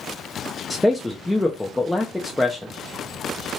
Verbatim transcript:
His face was beautiful, but lacked expression.